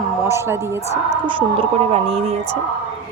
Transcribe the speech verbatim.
মশলা দিয়েছে, খুব সুন্দর করে বানিয়ে দিয়েছে।